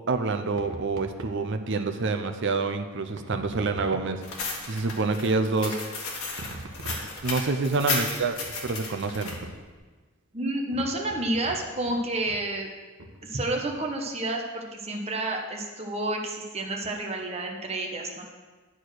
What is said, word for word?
hablando o estuvo metiéndose demasiado, incluso estando Selena Gómez. Y se supone que ellas dos, no sé si son amigas, pero se conocen. No son amigas, como que solo son conocidas porque siempre estuvo existiendo esa rivalidad entre ellas, ¿no?